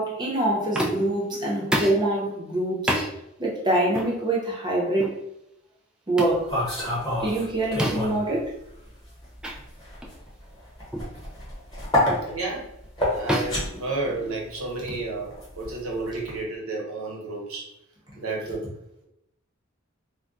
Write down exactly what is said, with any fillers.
in office groups and home groups with dynamic with hybrid work. Box top Did you off. hear Take anything one. about it? Yeah, I've heard like so many uh, persons have already created their own groups that uh,